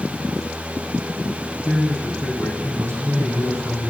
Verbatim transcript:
This is the way